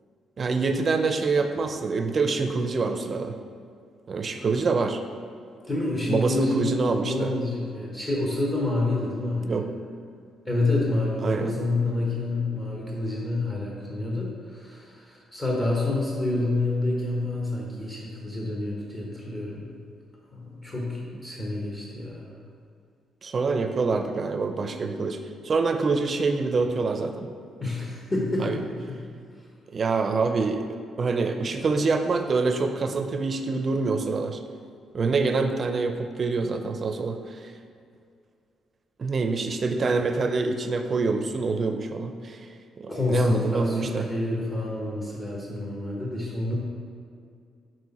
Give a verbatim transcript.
Ya Yeti'den de şey yapmazsın. E, bir de ışın kılıcı var bu sırada. Yani ışın kılıcı da var. Değil mi? Işın Babasının kılıcı kılıcını almışlar. olamayacak. Şey o sırada maviydi değil mi? Yok. Evet evet mavi. Aynen. Babasının Anakin'in mavi kılıcını hala kullanıyordu. Sonra daha sonrasında Yoda'nın yanındayken falan sanki yeşil kılıca dönüyordu diye hatırlıyorum. Çok sene geçti ya. Sonradan yapıyorlardı galiba başka bir kılıç. Sonradan kılıcı şey gibi dağıtıyorlar zaten. Abi, ya abi hani ışık kılıcı yapmak da öyle çok kasıntı bir iş gibi durmuyor o sıralar. Önüne gelen bir tane yapıp veriyor zaten sağa sola. Neymiş işte bir tane metali içine koyuyormuşsun oluyormuş falan. Ne anladın anlamışlar. Konsantrasyon falan olması lazım normalde de işte onu